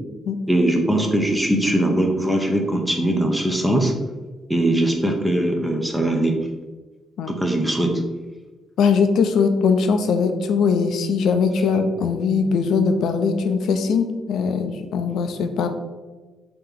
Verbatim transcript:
Et je pense que je suis sur la bonne voie. Je vais continuer dans ce sens et j'espère que euh, ça va aller. En tout cas, je le souhaite. Ouais, je te souhaite bonne chance avec tout et si jamais tu as envie, besoin de parler, tu me fais signe. Euh, on va se parler.